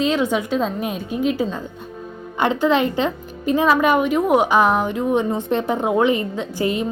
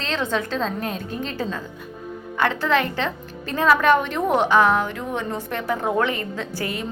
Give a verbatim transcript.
ഈ റിസൾട്ട് തന്നെയായിരിക്കും കിട്ടുന്നത്. അടുത്തതായിട്ട് പിന്നെ നമ്മുടെ ആ ഒരു ഒരു ന്യൂസ് പേപ്പർ റോൾ ചെയ്ത് ചെയ്യും